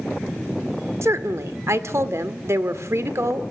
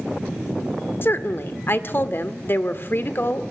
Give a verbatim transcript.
Certainly, I told them they were free to go